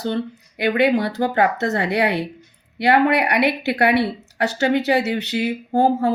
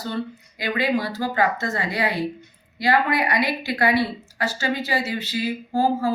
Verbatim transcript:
एवढे महत्त्व प्राप्त झाले आहे। यामुळे अनेक ठिकाणी अष्टमीच्या दिवशी होम हवन